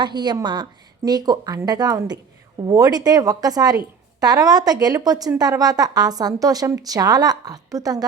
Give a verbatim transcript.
వారాహియమ్మ నీకు అండగా ఉంది. ఓడితే ఒక్కసారి, తర్వాత గెలుపొచ్చిన తర్వాత ఆ సంతోషం చాలా అద్భుతంగా